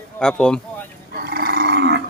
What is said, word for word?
ครับผม